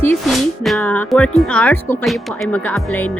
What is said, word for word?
C C na working hours kung kayo po ay mag-a-apply